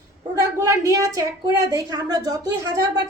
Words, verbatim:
প্রোডাক্টগুলো নিয়ে চেক করে দেখে আমরা যতই হাজারবার